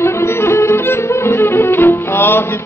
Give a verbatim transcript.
آه